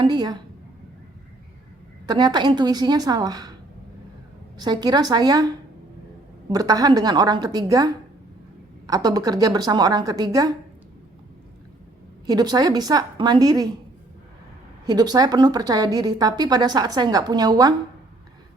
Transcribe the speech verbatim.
dia. Ternyata intuisinya salah. Saya kira saya bertahan dengan orang ketiga atau bekerja bersama orang ketiga, hidup saya bisa mandiri. Hidup saya penuh percaya diri. Tapi pada saat saya nggak punya uang,